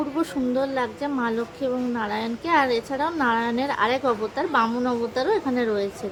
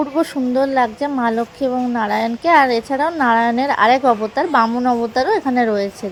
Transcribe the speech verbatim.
অপূর্ব সুন্দর লাগছে মা লক্ষ্মী এবং নারায়ণকে। আর এছাড়াও নারায়ণের আরেক অবতার বামন অবতারও এখানে রয়েছে।